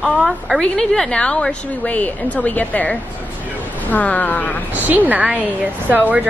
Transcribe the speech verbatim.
off. Are we gonna do that now or should we wait until we get there? Ah, she nice. So we're driving.